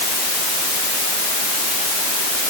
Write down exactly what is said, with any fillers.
(no speech)